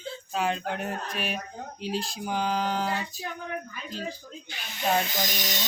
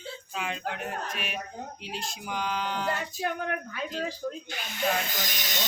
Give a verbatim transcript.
তারপরে হচ্ছে ইলিশ মাছ, তারপরে